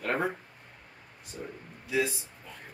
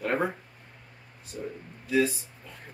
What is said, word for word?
whatever. So this